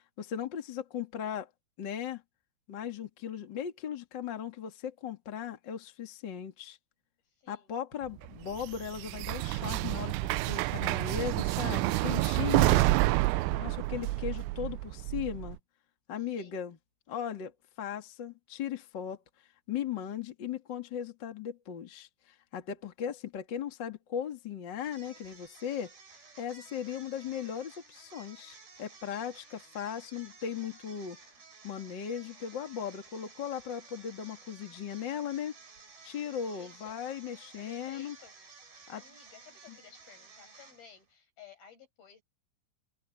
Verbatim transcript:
Você não precisa comprar, né, mais de um quilo, de- meio quilo de camarão que você comprar é o suficiente. A Sim. própria abóbora, ela já vai dar o charme na hora que você colocar no alheiro, sabe? Quentinha. Mas com aquele queijo todo por cima. Sim. Amiga, olha, faça, tire foto, me mande e me conte o resultado depois. Até porque, assim, para quem não sabe cozinhar, né, que nem você, essa seria uma das melhores opções. É prática, fácil, não tem muito manejo. Pegou a abóbora, colocou lá para poder dar uma cozidinha nela, né? Tirou, vai mexendo. Perfeito. a- Amiga, sabe o que eu queria te perguntar também? É, aí depois